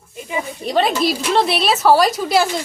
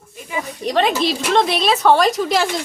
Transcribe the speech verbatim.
এবারে গিফট গুলো দেখলে সবাই ছুটে আসবে।